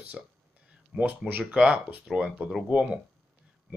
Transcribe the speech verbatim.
Мозг мужика устроен по-другому.